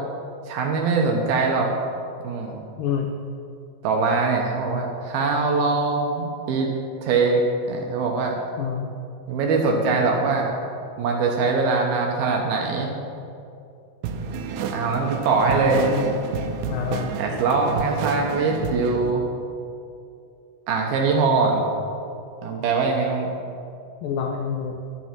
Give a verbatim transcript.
ฉันเนี่ยไม่ได้สนใจหรอกอืมอืมต่อมาเนี่ยเขาบอกว่า how long it take เขาบอกว่าไม่ได้สนใจหรอกว่ามันจะใช้เวลานานขนาดไหนเอาแล้วต่อให้เลย as long as I'm with you อ่ะแค่นี้พอแปลว่ายังไง as long as